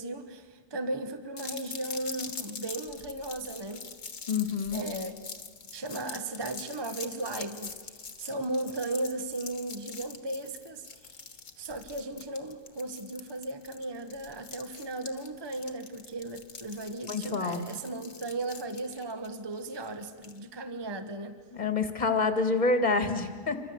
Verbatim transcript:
Brasil, também fui para uma região bem montanhosa, né? Uhum. É, chama, a cidade chamava Sligo. São montanhas assim gigantescas, só que a gente não conseguiu fazer a caminhada até o final da montanha, né? Porque levaria, Muito lá, essa montanha levaria, sei lá, umas doze horas de caminhada, né? Era uma escalada de verdade.